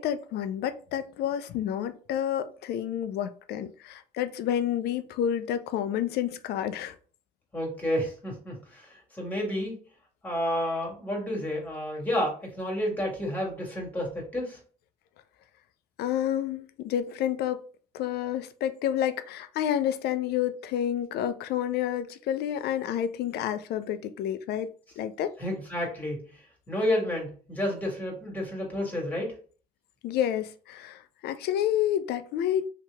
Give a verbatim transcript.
that one, but that was not a thing worked in. That's when we pulled the common sense card. Okay. So maybe, uh, what do you say? Uh, yeah, acknowledge that you have different perspectives. Um, different per- perspective. Like I understand you think uh, chronologically, and I think alphabetically, right? Like that. Exactly. No judgment, just different different approaches, right? Yes, actually, that might